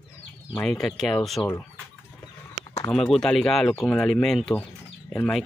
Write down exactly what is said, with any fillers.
Maíz casqueado solo. No me gusta ligarlo con el alimento. El maíz